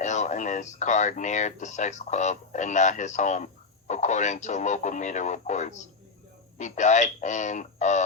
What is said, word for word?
L in his car near the sex club and not his home, according to local media reports. He died in a